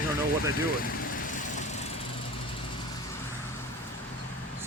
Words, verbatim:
You don't know what they're doing.